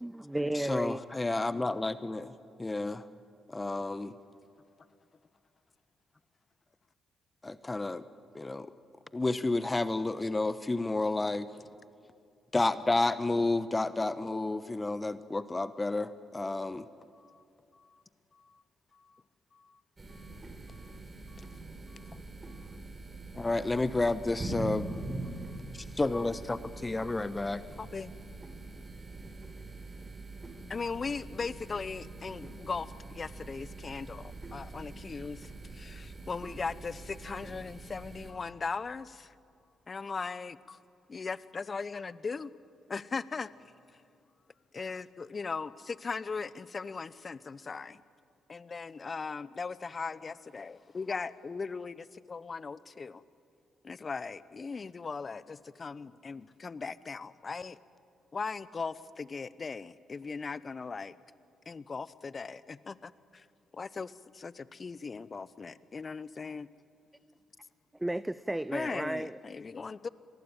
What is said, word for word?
So Very. yeah, I'm not liking it. Yeah. Um, I kind of, you know, wish we would have a little, you know, a few more like dot dot move, dot dot move. You know, that work a lot better. Um, all right, let me grab this uh, sugarless cup of tea. I'll be right back. Okay. I mean, we basically engulfed yesterday's candle uh, on the Qs when we got to six hundred seventy-one dollars. And I'm like, that's, that's all you're going to do? Is, you know, six hundred seventy-one cents, I'm sorry. And then um, that was the high yesterday. We got literally to six oh one oh two. And it's like, you didn't do all that just to come and come back down, right? Why engulf the day if you're not gonna like engulf the day? Why so such a peasy engulfment? You know what I'm saying? Make a statement, right? right? If you're gonna do